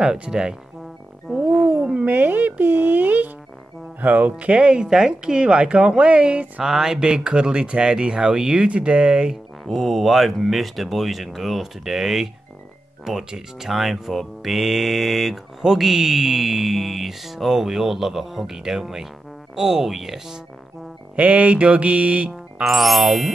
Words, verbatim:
out today? Ooh, maybe. Okay, thank you. I can't wait. Hi, big cuddly teddy. How are you today? Oh, I've missed the boys and girls today. But it's time for big huggies. Oh, we all love a huggy, don't we? Oh, yes. Hey, doggy. Oh,